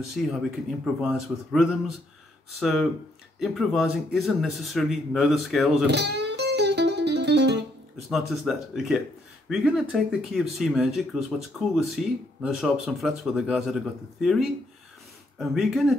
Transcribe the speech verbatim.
See how we can improvise with rhythms. So improvising isn't necessarily know the scales and it's not just that. Okay, we're going to take the key of C major, because what's cool with C, no sharps and flats for the guys that have got the theory, and we're going to